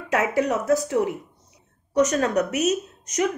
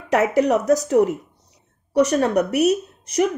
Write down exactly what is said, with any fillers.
title of the story. Question number B. Should